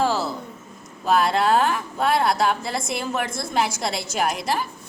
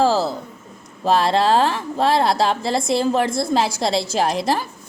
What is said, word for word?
वारा वारा. आता आपल्याला सेम वर्ड्सच मॅच करायचे आहेत. हां